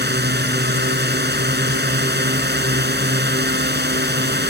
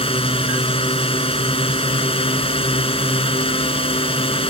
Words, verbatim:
(no speech)